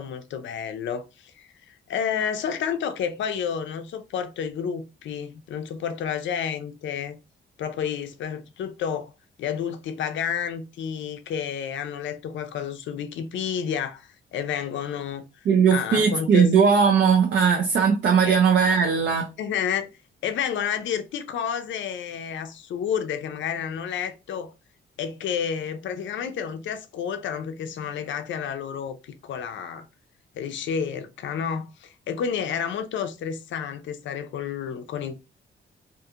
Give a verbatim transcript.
molto bello. Eh, soltanto che poi io non sopporto i gruppi, non sopporto la gente, proprio i- soprattutto gli adulti paganti che hanno letto qualcosa su Wikipedia e vengono Gli a Uffizi, il contestare. Duomo, eh, Santa Maria Novella. E vengono a dirti cose assurde che magari hanno letto e che praticamente non ti ascoltano perché sono legati alla loro piccola ricerca, no? E quindi era molto stressante stare col- con i